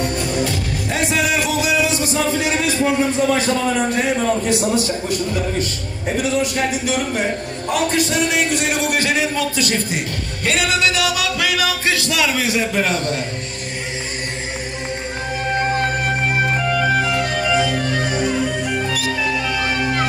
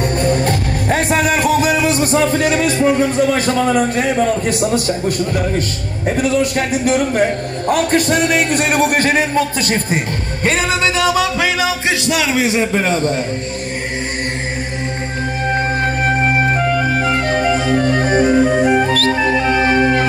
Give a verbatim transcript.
Esenler konuklarımız, misafirlerimiz programımıza başlamadan önce hemen orkestramız çay başını dönmüş. Hepiniz hoş geldin diyorum ve alkışların en güzeli bu gecenin mutlu çifti. Gelin ve damat beyin alkışlar mıyız hep beraber?